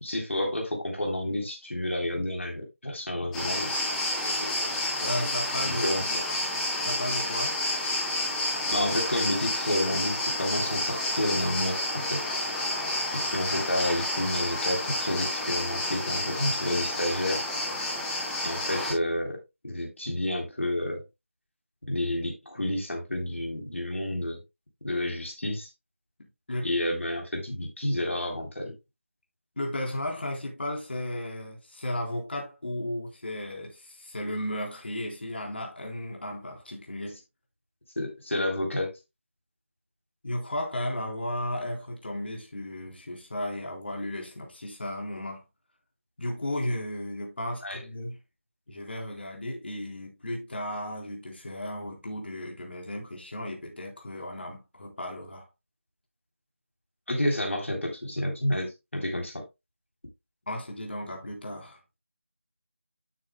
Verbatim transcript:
Si, faut, après, il faut comprendre l'anglais si tu veux la regarder dans la version originale. Ça, ça parle de quoi? Ça parle de quoi? Bah, en fait, comme je dis que l'anglais, c'est pas mal son partie dans le monde, en fait. Et puis, en fait, t'as une cadre très expérimentée, t'as un peu trouvé des stagiaires. Et en fait, euh, ils étudient un peu euh, les, les coulisses un peu du, du monde de la justice. Le, Et euh, ben, en fait, ils l'utilisent à leur avantage. le personnage principal, c'est c'est l'avocate ou c'est c'est le meurtrier, s'il y en a un en particulier. C'est c'est l'avocate. Je crois quand même avoir être tombé sur, sur ça et avoir lu le synopsis à un moment. Du coup, je, je pense Ouais. que je vais regarder et plus tard, je te ferai un retour de, de mes impressions et peut-être qu'on en reparlera. Ok, ça marche, y a pas de souci, à ton aise. On fait comme ça. On se dit donc à plus tard.